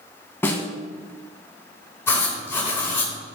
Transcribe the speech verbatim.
(no speech)